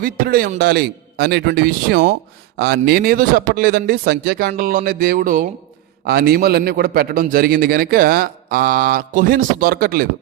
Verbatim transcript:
పవిత్రుడై ఉండాలి అనేటువంటి విషయం నేనేదో చెప్పట్లేదండి. సంఖ్యాకాండంలోనే దేవుడు ఆ నియమాలన్నీ కూడా పెట్టడం జరిగింది కనుక ఆ కొహెన్స్ దొరకట్లేదు.